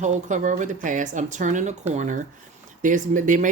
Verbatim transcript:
hold cover over the pass. I'm turning the corner. There's, there may